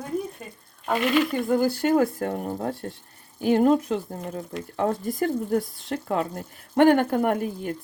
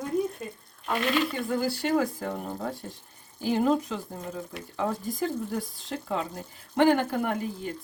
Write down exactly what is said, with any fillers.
горіхи, а горіхів залишилося, воно, бачиш? І ну, що з ними робити? А от десерт буде шикарний. У мене на каналі є